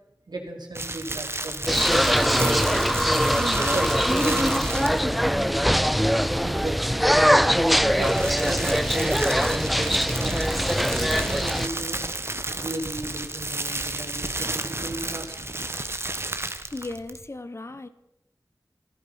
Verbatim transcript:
get instant feedback from the ginger ale. This has no ginger ale and juice. You can try to sit on that. Yes, you're right.